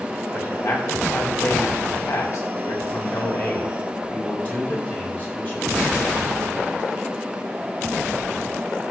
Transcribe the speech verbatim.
But after five days have passed, there is no aid. You will do the things which you